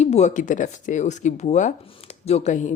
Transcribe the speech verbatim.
बुआ की तरफ से, उसकी बुआ जो कहीं